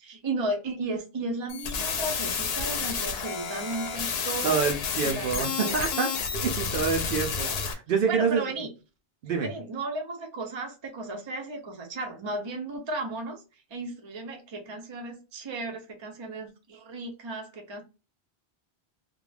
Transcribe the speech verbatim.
Y no, y y es y es la misma frasecita durante absolutamente todo Todo el el tiempo. programa. Sí, todo el tiempo. Yo sé que Bueno, no pero sé vení, dime. vení, no hablemos de cosas, de cosas feas y de cosas charras. Más bien nutrámonos e instrúyeme qué canciones chéveres, qué canciones ricas, qué